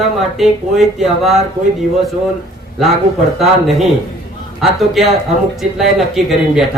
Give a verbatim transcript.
માટે કોઈ તહેવાર કોઈ દિવસો લાગુ પડતા નહીં. આ તો કે અમુક ચેટલાય નક્કી કરીને બેઠા.